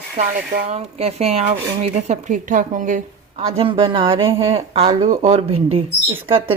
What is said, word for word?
अस्सलाम वालेकुम, कैसे हैं आप? उम्मीद है सब ठीक ठाक होंगे। आज हम बना रहे हैं आलू और भिंडी। इसका